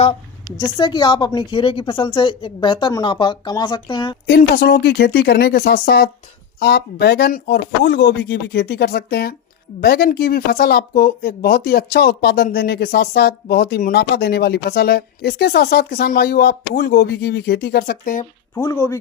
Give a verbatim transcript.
जिससे कि आप अपनी खीरे की फसल से एक बेहतर मुनाफा कमा सकते हैं। इन फसलों की खेती करने के साथ साथ आप बैगन और फूल गोभी की भी खेती कर सकते हैं। बैगन की भी फसल आपको एक बहुत ही अच्छा उत्पादन देने के साथ साथ बहुत ही मुनाफा देने वाली फसल है। इसके साथ साथ किसान भाइयों आप फूल गोभी की भी खेती कर सकते हैं। फूल गोभी